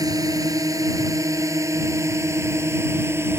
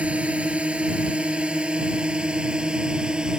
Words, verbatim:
(no speech)